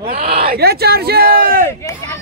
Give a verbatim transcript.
घे चारशे.